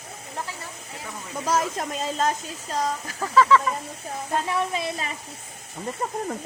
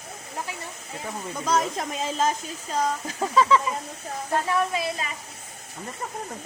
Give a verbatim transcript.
Laki, no? Babae siya, may eyelashes siya. May ano siya. Sana all may eyelashes. Ang laki ko naman.